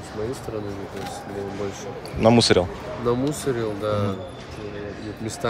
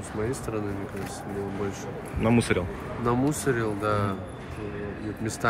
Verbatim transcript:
С моей стороны, мне кажется, было больше. Намусорил? Намусорил, да. Нет, местами.